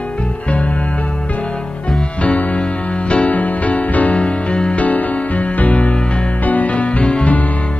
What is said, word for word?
(no speech)